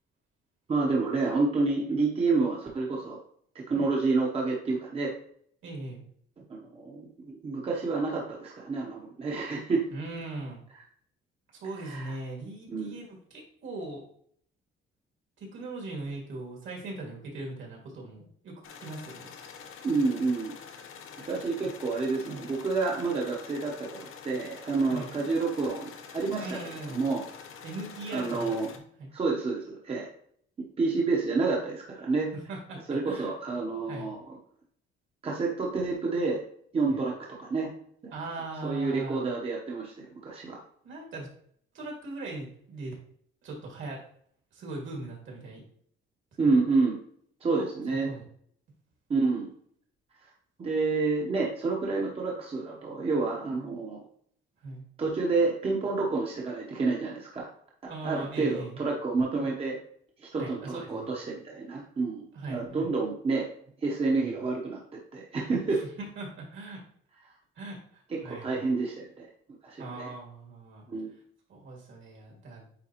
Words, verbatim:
まあでもね、本当に ディーティーエム はそれこそテクノロジーのおかげっていうかね、ええ、あの、昔はなかったですからね、あんなもんね。うん。そうですね。うん。ディーティーエム 結構テクノロジーの影響を最先端に受けてるみたいなこともよく聞きますよね。うんうん。昔結構あれですね、僕がまだ学生だった頃って、あの、はい。多重録音ありましたけれどえも、え あ エムティーアール とかですよの、ね。はい。そうです、そうです。ええ、ピーシー ベースじゃなかったですからね。それこそ、あはい。の、カセットテープでよんはい。トラックとかね、そういうレコーあダーでやってましたよ、昔は。ー、なんかトラックぐらいでちょっとはや、すごいブームになったみたいですうけど、んうん。そうでと、すね。その当時。うん。で、ね、そのくらいのトラック数だと、要は、あの、はい。途中でピンポン録音していかないといけないじゃないですか。ああるああ、ええ、程度トええ、ラックをまとめて一はい。あ、つのトそうですね。ラックを落としてみたいな。うん。だはい、はい。からどんどんね、エスエヌビー が悪くなってって、結構はい、はい。大変でしたよね、昔はね。ああ、うん。そうですよね。いやだから